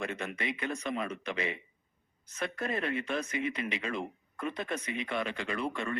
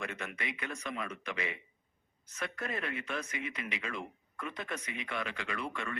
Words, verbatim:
ಬರಿದಂತೆ ಕೆಲಸ ಮಾಡುತ್ತವೆ. ಸಕ್ಕರೆ ರಹಿತ ಸಿಹಿ ತಿಂಡಿಗಳು, ಕೃತಕ ಸಿಹಿಕಾರಕಗಳು ಕರುಳಿನ